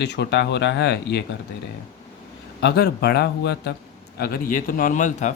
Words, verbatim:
छोटा हो रहा है ये करते रहे। अगर बड़ा हुआ तब, अगर ये तो नॉर्मल था